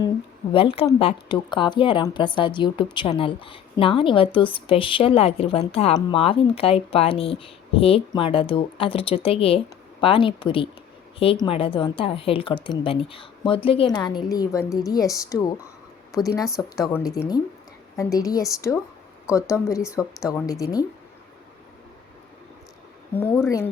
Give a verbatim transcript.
Welcome back to Kavya Ram Prasad YouTube channel. ನಾನಿವತ್ತು special ಆಗಿರುವಂತಹ ಮಾವಿನಕಾಯಿ ಪಾನಿ ಹೇಗೆ ಮಾಡೋದು, ಅದ್ರ ಜೊತೆಗೆ ಪಾನಿಪುರಿ ಹೇಗೆ ಮಾಡೋದು ಅಂತ ಹೇಳ್ಕೊಡ್ತೀನಿ ಬನ್ನಿ. ಮೊದಲಿಗೆ ನಾನಿಲ್ಲಿ ಒಂದು ಇಡಿಯಷ್ಟು ಪುದೀನ ಸೊಪ್ಪು ತೊಗೊಂಡಿದ್ದೀನಿ, ಒಂದು ಇಡಿಯಷ್ಟು ಕೊತ್ತಂಬರಿ ಸೊಪ್ಪು ತೊಗೊಂಡಿದ್ದೀನಿ, ಮೂರರಿಂದ